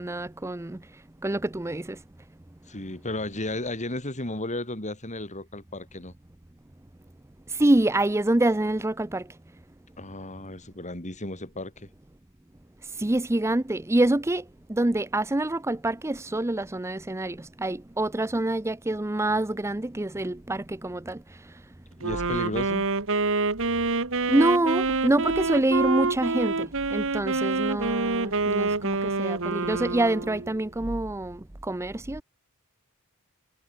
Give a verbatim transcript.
nada con, con lo que tú me dices. Sí, pero allí, allí en ese Simón Bolívar es donde hacen el Rock al Parque, ¿no? Sí, ahí es donde hacen el Rock al Parque. Ah, es grandísimo ese parque. Sí, es gigante. Y eso que donde hacen el Rock al Parque es solo la zona de escenarios. Hay otra zona ya que es más grande, que es el parque como tal. ¿Y es peligroso? No, no porque suele ir mucha gente. Entonces no, no es como que sea peligroso. Y adentro hay también como comercios.